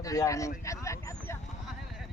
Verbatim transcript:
Yani